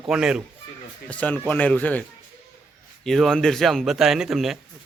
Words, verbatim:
કોનેરું સન કોનેરું છે એ તો અંદર છે, આમ બતાવે નહીં તમને.